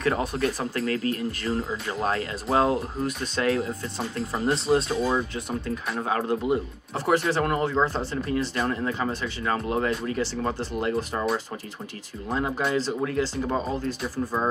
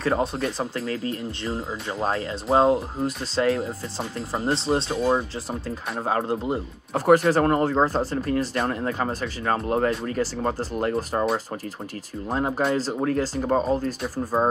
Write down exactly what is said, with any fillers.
Could also get something maybe in June or July as well. Who's to say if it's something from this list or just something kind of out of the blue. Of course, guys, I want to know all of your thoughts and opinions down in the comment section down below, guys. What do you guys think about this LEGO Star Wars twenty twenty-two lineup, guys? What do you guys think about all these different varieties